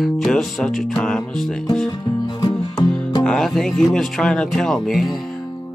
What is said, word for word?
just such a time as this. I think he was trying to tell me